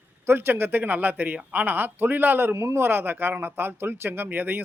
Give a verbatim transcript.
தொழிற்சங்கத்துக்கு நல்லா தெரியும். ஆனால் தொழிலாளர் முன் வராத காரணத்தால் தொழிற்சங்கம் எதையும்